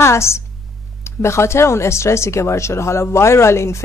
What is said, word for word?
پس به خاطر اون استرسی که وارد شده، حالا وایرال